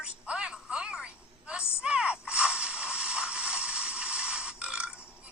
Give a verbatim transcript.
I'm hungry. A snack.